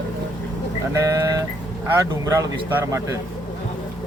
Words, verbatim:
અને આ ડુંગરાળ વિસ્તાર માટે